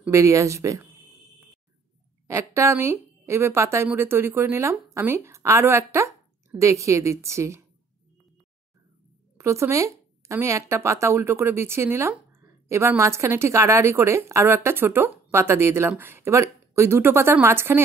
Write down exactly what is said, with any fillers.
বেরিয়ে আসবে। একটা আমি এবার পাতায় মুড়ে তৈরি করে নিলাম। আমি আরও একটা দেখিয়ে দিচ্ছি। প্রথমে আমি একটা পাতা উল্টো করে বিছিয়ে নিলাম। এবার মাঝখানে ঠিক আড়াআড়ি করে আরও একটা ছোট পাতা দিয়ে দিলাম। এবার ওই দুটো পাতার মাঝখানে